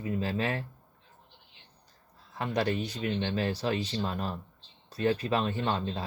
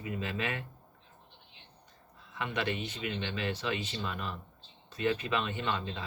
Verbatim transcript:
이십 일 매매, 한 달에 이십 일 매매해서 이십만 원. 브이아이피 방을 희망합니다.